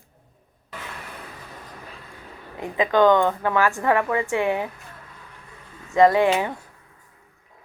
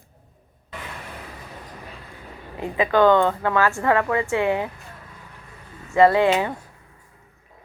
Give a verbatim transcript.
এই দেখো একটা মাছ ধরা পড়েছে জালে।